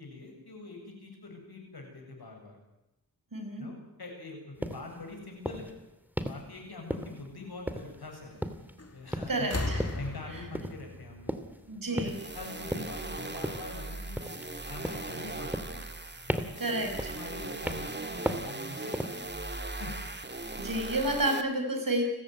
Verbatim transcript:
के लिए कि वो एक ही चीज़ को रिपीट करते थे बार-बार। हुँ, यू नो हुँ। अ, ए क्योंकि बात बड़ी सिंपल है। बात ये है कि हम लोग की बुद्धि बहुत उद्धस है। करेक्ट। शैतानी बनते रहते हैं हम लोग। जी। तो जब हर कोई बात को बार-बार वही चीज़ दोहराने की जरूरत पड़ती है। करेक्ट। हमारी जो कॉन्फिडेंस है वो बहुत नीचे गिरती है। जी, ये बात आपने बिल्कुल सही